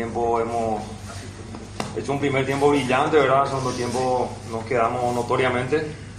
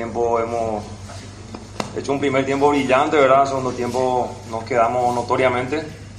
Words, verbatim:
Tiempo hemos hecho un primer tiempo brillante, ¿verdad? Segundo tiempo nos quedamos notoriamente.